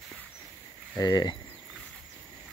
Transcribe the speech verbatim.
Ê,